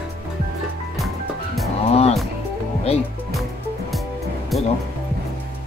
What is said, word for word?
Yan. Okay. Yun o.